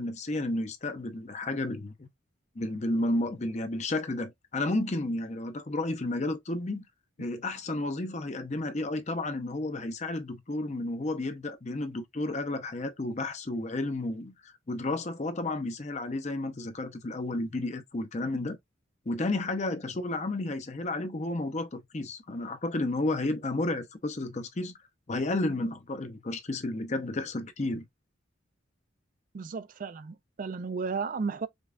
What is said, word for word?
نفسيا انه يستقبل حاجه بال... بال... بالمن... بال... يعني بالشكل ده. انا ممكن يعني لو هتاخد رايي في المجال الطبي، آه، احسن وظيفه هيقدمها الاي اي طبعا ان هو هيساعد الدكتور من وهو بيبدا، بان الدكتور اغلب حياته بحث وعلم و... ودراسه، فهو طبعا بيسهل عليه زي ما انت ذكرت في الاول البي دي اف والكلام من ده. وتاني حاجه كشغل عملي هيسهل عليكم هو موضوع التشخيص. انا اعتقد ان هو هيبقى مرعب في قصه التشخيص، وهيقلل من اخطاء التشخيص اللي كانت بتحصل كتير. بالظبط، فعلا فعلا. واما حوار